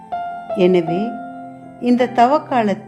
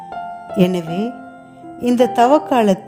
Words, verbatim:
எனவே இந்த தவக்காலத்தில்